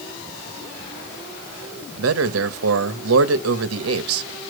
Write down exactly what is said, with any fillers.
Better, therefore, lord it over the apes,